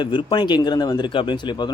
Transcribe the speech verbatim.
விற்பனைக்கு எங்கேருந்து வந்திருக்கு அப்படின்னு சொல்லி பார்த்தோம்